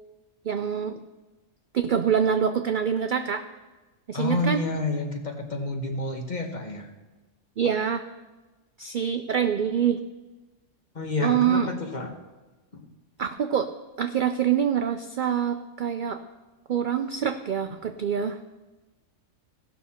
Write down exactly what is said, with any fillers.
yang tiga bulan lalu aku kenalin ke kakak. Masih ingat Oh kan? iya, yang kita ketemu di mall itu ya kak ya? Iya, si Randy. Oh iya, kenapa tuh Em, kak? aku kok akhir-akhir ini ngerasa kayak kurang srek ya ke dia.